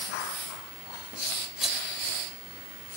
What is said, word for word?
(no speech)